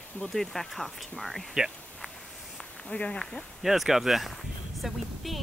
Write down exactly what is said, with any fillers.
We'll do the back half tomorrow. Yeah. Are we going up here? Yeah, let's go up there. So we think